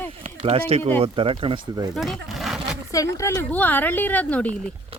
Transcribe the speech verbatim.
Plastic ಹೂ ತರ ಕಾಣಿಸ್ತಿದೆ ಇದು. ಸೆಂಟ್ರಲ್ಲಿ ಹೂ ಅರಳಿರೋದು ನೋಡಿ ಇಲ್ಲಿ.